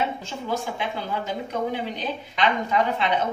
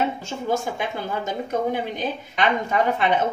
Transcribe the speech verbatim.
نشوف الوصفه بتاعتنا النهارده متكونه من ايه. تعالوا نتعرف على اول